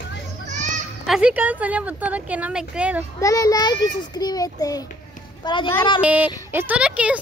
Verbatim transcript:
Así que salía por todo que no me creo. Dale like y suscríbete para llegar a... Eh, esto de que